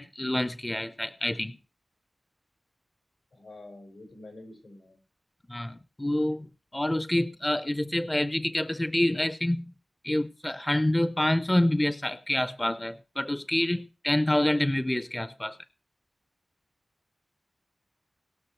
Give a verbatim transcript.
Launch किया है I think. हाँ ये तो मैंने भी सुना है। हाँ वो, और उसकी अ, जैसे फाइव जी की कैपेसिटी आई थिंक ये हंड्रेड पाँच सौ एम बी बी एस के आसपास है, बट उसकी ten thousand M B B S के आसपास है।